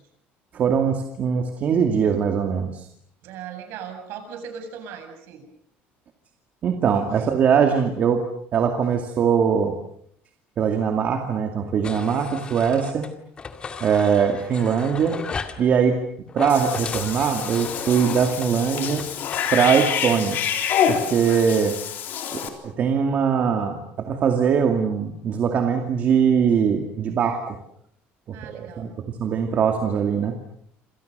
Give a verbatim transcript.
Foram uns, uns quinze dias, mais ou menos. Ah, legal. Qual que você gostou mais, assim? Então, essa viagem, eu, ela começou pela Dinamarca, né? Então, foi Dinamarca, Suécia, é, Finlândia. E aí, para retornar, eu fui da Finlândia para a Estônia. Porque tem uma... Dá para fazer um deslocamento de, de barco. Porque, Ah, legal. porque são bem próximos ali, né?